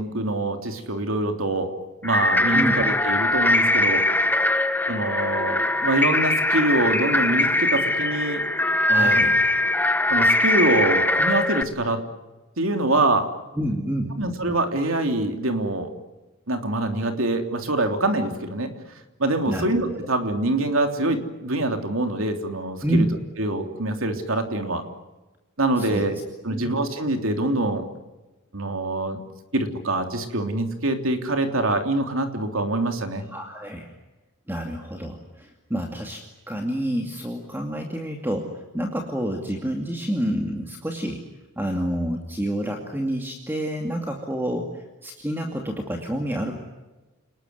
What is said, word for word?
僕の知識をいろいろと、まあ、身につけていると思うんですけど、その、まあ、いろんなスキルをどんどん身につけた先に、あの、はい。そのスキルを組み合わせる力っていうのは、うんうん。多分それは エーアイ でも、なんかまだ苦手、ま、将来わかんないんですけどね。ま、でもなそういうのってるほど。多分人間が強い分野だと思うので、そのスキルとスうん。キルを組み合わせる力っていうのは。なので、そうですその自分をね。信じてどんどん、あの、スキルとか知識を身につけていかれたらいいのかなって僕は思いましたね。はい。なるほど。まあ、確かにそう考えてみると、なんかこう自分自身少し、あの、気を楽にして、なんかこう、好きなこととか興味ある